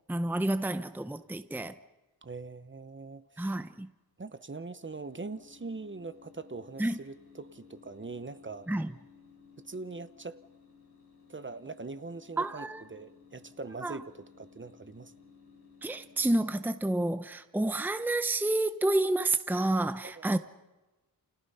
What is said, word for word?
あの、ありがたいなと思っていて。ええ。はい。なんかちなみにその現地の方とお話しする時とかになんかはい。普通にやっちゃったらなんか日本人の感覚でやっちゃったらまずいこととかってなんかあります？現地の方とお話と言いますか、あ、